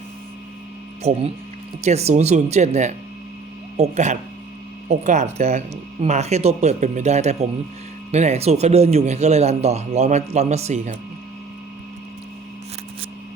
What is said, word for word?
ผมเจ็ดศูนย์ศูนย์เจ็ดเนี่ยโอกาสโอกาสจะมาแค่ตัวเปิดเป็นไม่ได้แต่ผมไหนๆสูตรเขาเดินอยู่ไงก็เลยรันต่อร้อยมาร้อยมาสี่ครับ